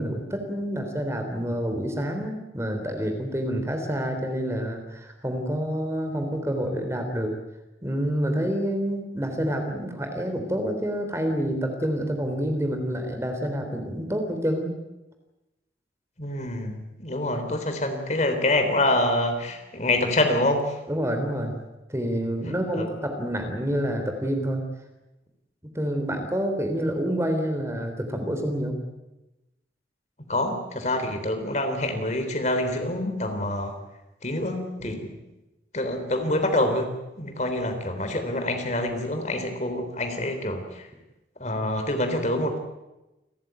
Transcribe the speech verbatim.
thích đạp xe đạp vào buổi sáng, mà tại vì công ty mình khá xa cho nên là không có không có cơ hội để đạp được. Mà thấy đạp xe đạp cũng khỏe, cũng tốt đó chứ, thay vì tập trung ở phòng gym thì mình lại đạp xe đạp thì cũng tốt cho chân. Ừm, đúng rồi, tốt cho chân. Cái này cái này cũng là ngày tập chân đúng không? Đúng rồi, đúng rồi, thì nó không có tập nặng như là tập gym thôi. Từ bạn có kiểu như là uống whey hay là thực phẩm bổ sung gì không? Có, thật ra thì tớ cũng đang hẹn với chuyên gia dinh dưỡng tầm ờ, tí nữa thì tớ, tớ cũng mới bắt đầu thôi. Coi như là kiểu nói chuyện với một anh chuyên gia dinh dưỡng, anh sẽ cô anh sẽ kiểu ờ, tư vấn cho tớ một